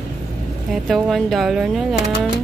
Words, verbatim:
Ito, one dollar na lang.